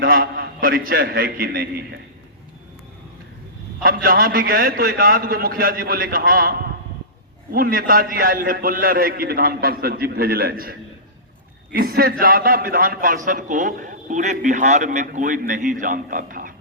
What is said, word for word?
परिचय है कि नहीं है। हम जहां भी गए तो एक आध गो मुखिया जी बोले कि हाँ वो नेताजी आयल है बोल रहे कि विधान पार्षद जी भेजले। इससे ज्यादा विधान पार्षद को पूरे बिहार में कोई नहीं जानता था।